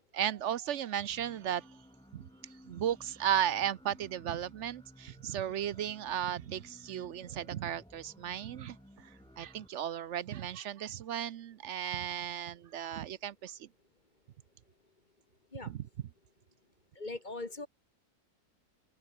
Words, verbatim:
And also, you mentioned that books uh, empathy development. So reading uh, takes you inside the character's mind. I think you already mentioned this one, and uh, you can proceed. Yeah, like also